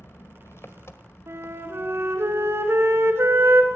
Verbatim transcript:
(no speech)